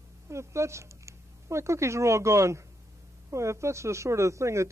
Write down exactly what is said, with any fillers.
If that's, my cookies are all gone. Well, if that's the sort of thing that